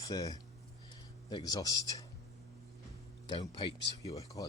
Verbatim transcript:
uh, exhaust downpipes, if you want to call